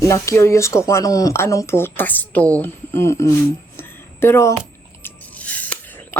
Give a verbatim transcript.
na-curious ko kung anong, anong prutas to. Mm-mm. Pero,